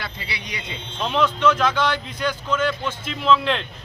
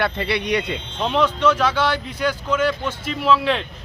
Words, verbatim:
থেকে গিয়েছে সমস্ত জায়গায়, বিশেষ করে পশ্চিমবঙ্গের